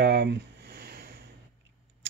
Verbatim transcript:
Um,